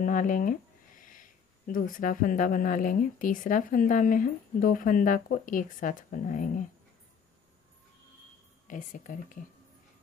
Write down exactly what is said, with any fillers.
बना लेंगे, दूसरा फंदा बना लेंगे, तीसरा फंदा में हम दो फंदा को एक साथ बनाएंगे ऐसे करके।